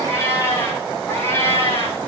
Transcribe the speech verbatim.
(no speech)